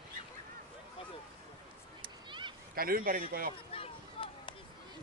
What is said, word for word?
Käänny ympäri, Niko, jo.